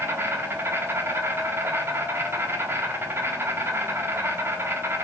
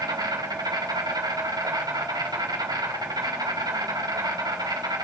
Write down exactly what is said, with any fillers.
(no speech)